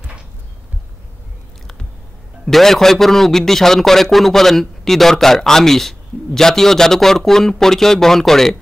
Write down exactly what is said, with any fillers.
দেহের ক্ষয়পূরণ ও বৃদ্ধি সাধন করে কোন উপাদানটি দরকার? আমিষ। জাতীয় জাদুকর কোন পরিচয় বহন করে?